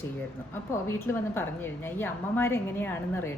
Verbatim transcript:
ചെയ്യുമായിരുന്നു. അപ്പോൾ വീട്ടിൽ വന്ന് പറഞ്ഞു കഴിഞ്ഞാൽ ഈ അമ്മമാരെങ്ങനെയാണെന്ന്